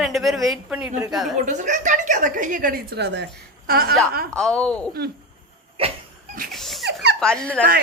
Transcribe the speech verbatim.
ரெண்டு பேரும் வெயிட் பண்ணிட்டு இருக்காங்க. கடிக்காத, கையை கடிச்சிடாத. ஓ பல்லுல